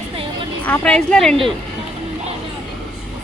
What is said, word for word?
ఆ ప్రైస్లో రెండు